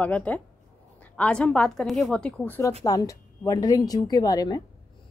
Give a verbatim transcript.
स्वागत है। आज हम बात करेंगे बहुत ही खूबसूरत प्लांट वंडरिंग जू के बारे में।